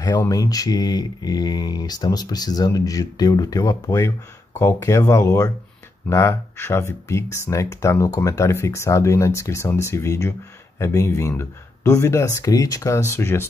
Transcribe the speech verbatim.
Realmente estamos precisando de teu, do teu apoio. Qualquer valor na chave Pix, né, que está no comentário fixado aí na descrição desse vídeo, é bem-vindo. Dúvidas, críticas, sugestões?